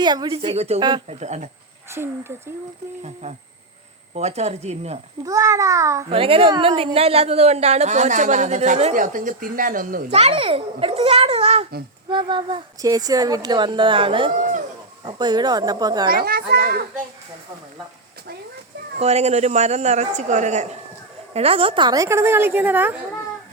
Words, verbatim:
ഞാൻ പിടിച്ചു പോച്ചറി തിന്നുക. ഒന്നും തിന്നാനില്ലാത്തത് കൊണ്ടാണ് പോച്ച പറഞ്ഞിരുന്നത്. തിന്നാനൊന്നുമില്ല. ചേച്ചിയുടെ വീട്ടിൽ വന്നതാണ്. അപ്പൊ ഇവിടെ വന്നപ്പോ കാണാം കോരങ്ങൻ, ഒരു മരം നിറച്ച് കോരങ്ങൻ. എടാ അതോ തറയിൽ കിടന്ന് കളിക്കാനടാ.